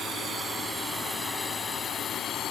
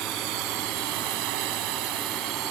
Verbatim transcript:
(no speech)